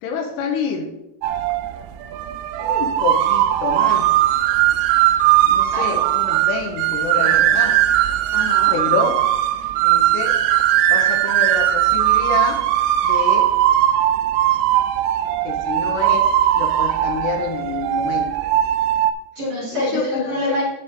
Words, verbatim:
te va a salir un poquito más, no sé, unos veinte dólares más. Ajá. Pero dice, vas a tener la posibilidad de que si no es, lo puedes cambiar en el momento. Yo no sé, yo creo que no le va